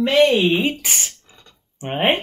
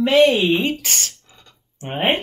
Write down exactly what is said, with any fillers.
mate, right?